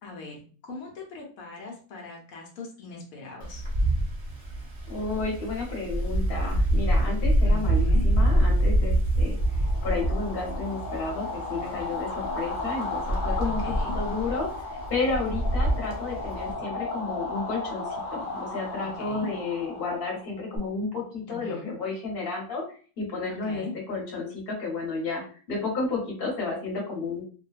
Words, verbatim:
A ver, ¿cómo te preparas para gastos inesperados? Uy, qué buena pregunta. Mira, antes era Ujú. malísima, antes, este, por ahí tuve un gasto inesperado que sí me cayó de sorpresa, entonces fue como un poquito Okey, duro, pero ahorita trato de tener siempre como un colchoncito, o sea, trato okey. de guardar siempre como un poquito de lo que Ujú. voy generando y ponerlo en Okey. este colchoncito que, bueno, ya de poco en poquito se va haciendo como un